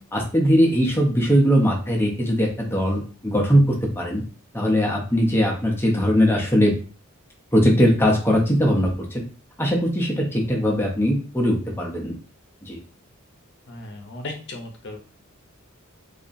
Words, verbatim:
আস্তে ধীরে এইসব বিষয়গুলো মাথায় রেখে যদি একটা দল গঠন করতে পারেন, তাহলে আপনি যে আপনার যে ধরনের আসলে প্রজেক্টের কাজ করার চিন্তাভাবনা করছেন, আশা করছি সেটা ঠিকঠাকভাবে আপনি করে উঠতে পারবেন। জি। হ্যাঁ, অনেক চমৎকার।